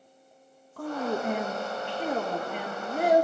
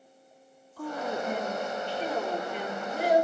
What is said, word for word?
Oh, and Carol and Liz